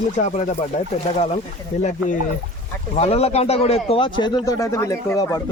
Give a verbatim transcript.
చేపలు అయితే పడ్డాయి పెద్దకాలం. వీళ్ళకి వలల కంట కూడా ఎక్కువ, చేతులతో అయితే వీళ్ళు ఎక్కువగా పడుతుంది.